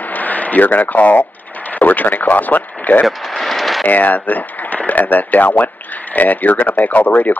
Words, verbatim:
You're going to call a returning crosswind, okay? Yep. And, and then downwind, and you're going to make all the radio calls.